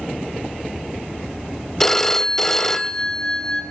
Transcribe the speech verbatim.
(no speech)